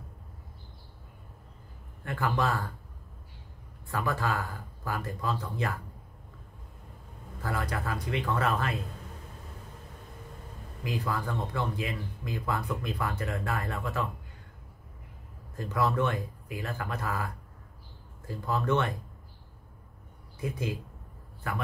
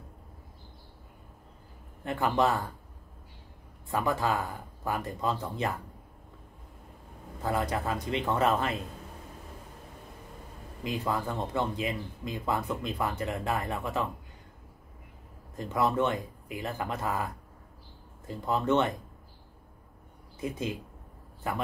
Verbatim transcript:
และคำว่าสัมปทาความถึงพร้อมสองอย่างถ้าเราจะทำชีวิตของเราให้มีความสงบร่มเย็นมีความสุขมีความเจริญได้เราก็ต้องถึงพร้อมด้วยศีลสัมปทาถึงพร้อมด้วยทิฏฐิ